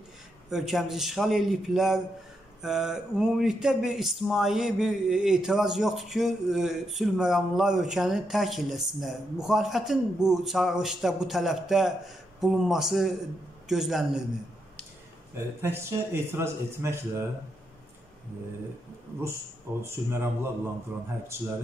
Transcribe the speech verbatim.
ölkəmizi işğal ediblər. Ümumilikdə bir ictimai bir etiraz yoxdur ki, sülh məramlılar ölkəni tərk eləsinlər. Müxalifətin bu çağırışda, bu tələbdə bulunması gözlənilirmi? Təkcə etiraz etməklə Rus sülh məramlı adlandıran hərbçiləri